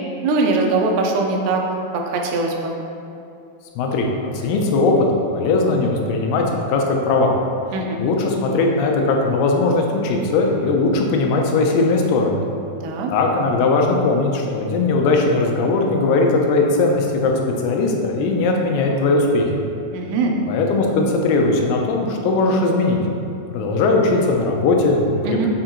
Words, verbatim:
ну или разговор пошел не так, как хотелось бы. Смотри, оценить свой опыт полезно не воспринимать отказ как провал. Мгм. Лучше смотреть на это как на возможность учиться и лучше понимать свои сильные стороны. Так. Так, иногда важно помнить, что один неудачный разговор не говорит о твоей ценности как специалиста и не отменяет твои успехи. Мгм. Поэтому сконцентрируйся на том, что можешь изменить. Продолжай учиться на работе, Мгм.